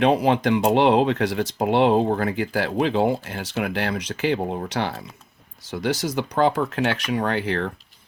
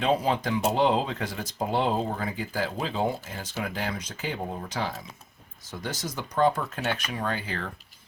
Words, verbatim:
don't want them below, because if it's below, we're going to get that wiggle, and it's going to damage the cable over time. So this is the proper connection right here.